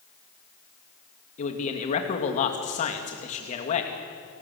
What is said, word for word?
It would be an irreparable loss to science if they should get away.